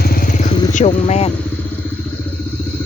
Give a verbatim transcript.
คือชงแม่น